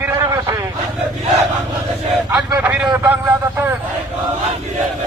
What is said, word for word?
আসবে ফিরে বাংলাদেশে।